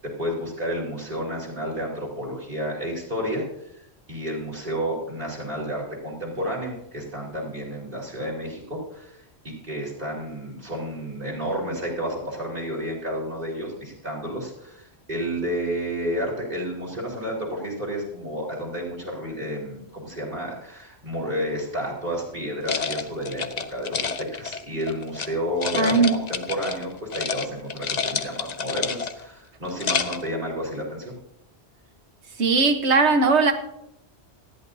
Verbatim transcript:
te puedes buscar el Museo Nacional de Antropología e Historia y el Museo Nacional de Arte Contemporáneo, que están también en la Ciudad de México y que están, son enormes. Ahí te vas a pasar medio día en cada uno de ellos visitándolos. El de arte, el Museo Nacional de Antropología e Historia es como donde hay muchas, eh, ¿cómo se llama? Estatuas, piedras y esto de la época de los aztecas. Y el Museo de Arte Contemporáneo, pues ahí te vas a encontrar cosas más modernas. No sé si más o menos te llama algo así la atención. Sí, claro, no, la